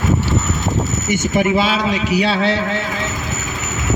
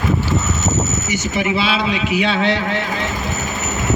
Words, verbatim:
इस परिवार ने किया है।